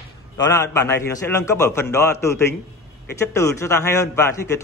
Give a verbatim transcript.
Đó là bản này thì nó sẽ nâng cấp ở phần đó là từ tính, cái chất từ cho ta hay hơn, và thiết kế